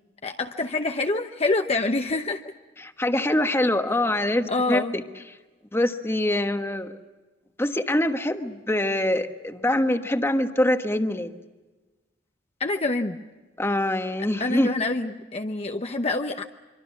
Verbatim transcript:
اكتر حاجة حلوة حلوة بتعمليها. حاجة حلوة حلوة، اه عرفت اه. فهمتك. بصي آه، بصي انا بحب آه، بعمل بحب اعمل تورته لعيد ميلاد. انا كمان. اه يعني. انا كمان قوي يعني، وبحب قوي